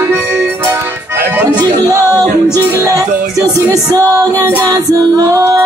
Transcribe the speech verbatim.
红吉乐，红吉乐，这是个上岸的村落。